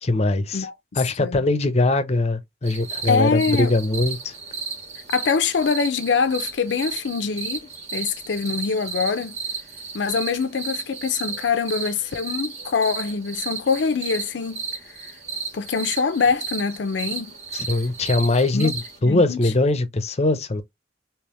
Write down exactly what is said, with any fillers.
Que mais? Acho que até Nossa. Lady Gaga, a gen- a galera É, briga muito. até o show da Lady Gaga eu fiquei bem afim de ir, esse que teve no Rio agora, mas ao mesmo tempo eu fiquei pensando, caramba, vai ser um corre, vai ser uma correria, assim, porque é um show aberto, né, também. Sim, tinha mais de Muita duas gente. milhões de pessoas, se eu não-